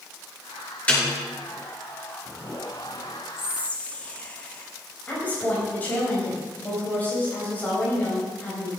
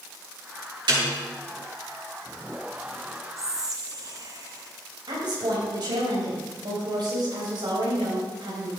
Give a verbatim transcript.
At this point, the trail ended. Both horses, as was already known, had been